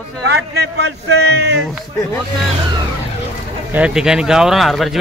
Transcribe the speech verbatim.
काटणे पलसे या ठिकाणी गावरान हरभऱ्याची